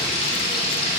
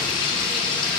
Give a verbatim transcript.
(no speech)